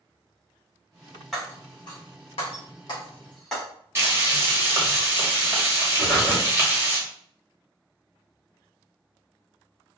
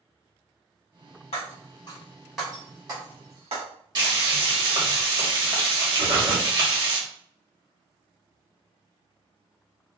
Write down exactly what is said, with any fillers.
(no speech)